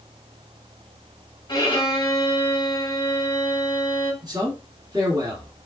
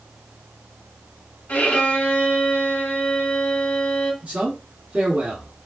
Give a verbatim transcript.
So, farewell.